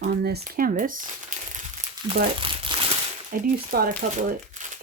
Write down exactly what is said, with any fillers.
on this canvas, but I do spot a couple of